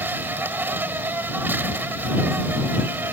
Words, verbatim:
(no speech)